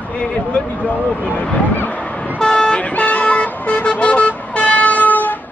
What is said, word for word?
Es wirklich da oben.